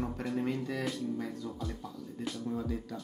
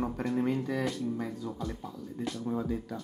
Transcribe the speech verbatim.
perennemente in mezzo alle palle, detta come va detta.